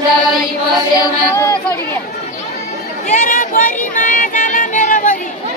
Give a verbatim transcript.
तेरा बोरी माया जाला मेरो बोरी